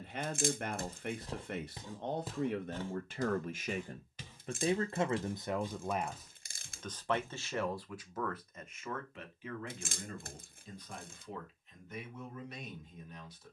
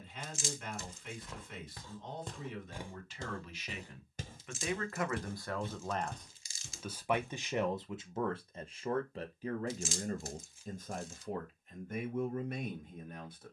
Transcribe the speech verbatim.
had their battle face to face, and all three of them were terribly shaken. But they recovered themselves at last, despite the shells which burst at short but irregular intervals inside the fort. "And they will remain," he announced it.